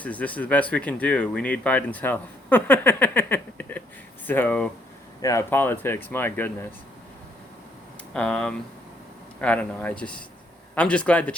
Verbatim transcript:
This is, this is the best we can do. We need Biden's help. So, yeah, politics, my goodness. Um, I don't know, I just, I'm just glad the